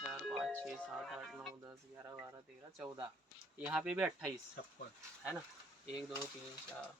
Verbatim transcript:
चार पाँच छः सात आठ नौ दस ग्यारह बारह तेरह चौदह, यहाँ पे भी अट्ठाईस छप्पन है ना। एक दो तीन चार